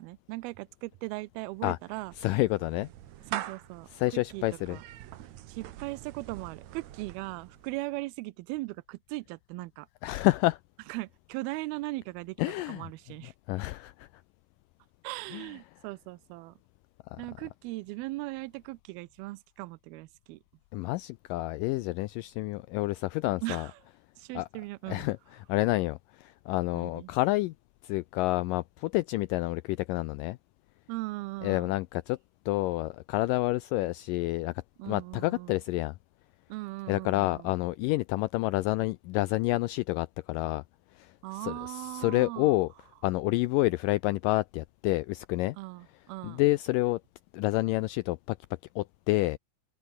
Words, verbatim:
ね。何回か作って大体覚えたら。あ、そういうことね。そうそうそう。最初は失敗する。失敗したこともある。クッキーが膨れ上がりすぎて全部がくっついちゃってなんかなんか巨大な何かができたとかもあるしそうそうそう。でもクッキー、自分の焼いたクッキーが一番好きかもってぐらい好き。マジか。えー、じゃあ練習してみよう。え俺さ普段さ練習してみよう、うん、あれなんよ、あの辛いっつうか、まあポテチみたいなの俺食いたくなるのね。うん。えでもなんかちょっと体悪そうやし、なんかまあ高かったりするやん。うん。えだからあの家にたまたまラザニラザニアのシートがあったから、そ, それをあのオリーブオイルフライパンにバーってやって薄くね、でそれをラザニアのシートをパキパキ折って